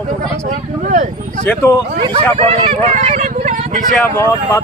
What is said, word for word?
সে তো নিশা মদ